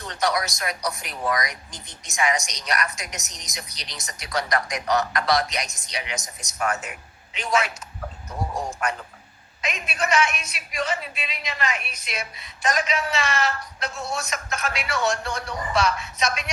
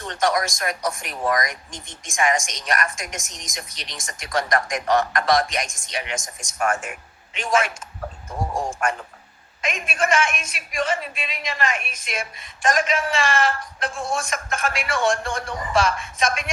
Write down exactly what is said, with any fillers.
resulta or sort of reward ni V P Sara sa inyo after the series of hearings that you conducted uh, about the I C C arrest of his father? Reward ba ito o paano pa? Ay, hindi ko naisip yun. Hindi rin niya naisip. Talagang uh, nag-uusap na kami noon, noon-noon pa. Sabi niya,